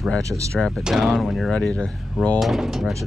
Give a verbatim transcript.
ratchet strap it down when you're ready to roll. Ratchet